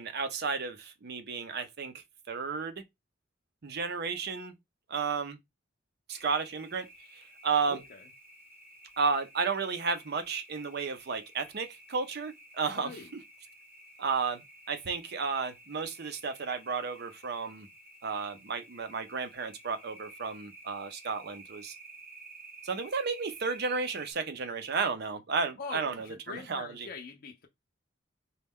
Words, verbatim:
outside of me being, I think, third generation um, Scottish immigrant, um, okay. uh, I don't really have much in the way of like ethnic culture. Um, right. uh, I think uh, most of the stuff that I brought over from uh, my my grandparents brought over from uh, Scotland was something. Would that make me third generation or second generation? I don't know. I, oh, I don't know the terminology. Yeah, you'd be. Th-